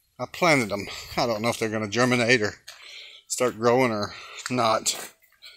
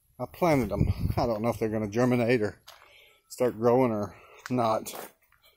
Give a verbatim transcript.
I planted them. I don't know if they're going to germinate or start growing or not.